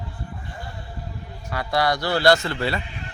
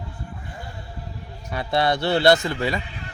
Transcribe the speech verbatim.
आता जुळलं असेल बैल.